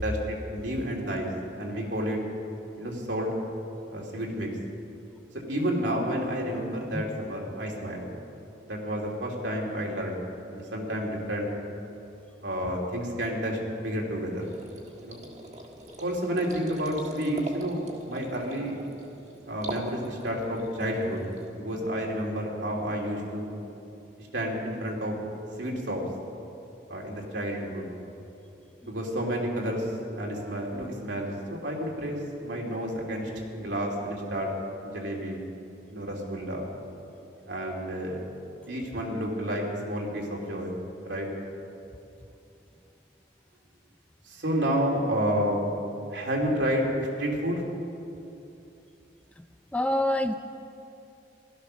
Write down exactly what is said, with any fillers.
just it neem and thyme, and we call it, you know, salt uh, sweet mix. So even now, when I remember that summer, I smile. That was the first time I learned that sometimes different uh, things can taste bigger together. You know. Also, when I think about sweets, you know, my early uh, memories start from childhood because I remember how I used to stand in front of sweet shops uh, in the childhood because so many colors and smell, you know, smells. So I could place my nose against glass and start jalebi, you know, rasgulla, and uh, each one looked like a small piece of joy, right? So now, uh, have you tried street food? Uh,